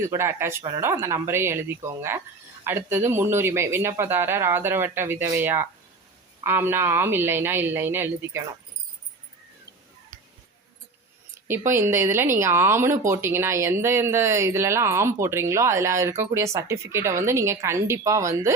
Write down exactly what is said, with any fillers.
இது கூட அட்டாச் பண்ணணும். அந்த நம்பரையும் எழுதிக்கோங்க. அடுத்தது முன்னுரிமை, விண்ணப்பதாரர் ஆதரவற்ற விதவையா, ஆம்னா ஆம், இல்லைன்னா இல்லைன்னு எழுதிக்கணும். இப்போ இந்த இதில் நீங்கள் ஆம்னு போட்டிங்கன்னா, எந்த எந்த இதிலலாம் ஆம் போடுறீங்களோ அதில் இருக்கக்கூடிய சர்டிஃபிகேட்டை வந்து நீங்கள் கண்டிப்பாக வந்து